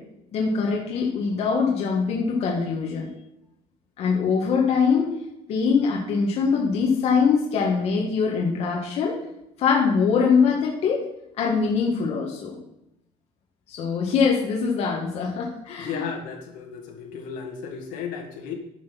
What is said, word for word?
them correctly without jumping to conclusion. And over time, paying attention to these signs can make your interaction far more empathetic and meaningful also. So yes, this is the answer. Yeah, that's that's a beautiful answer you said actually.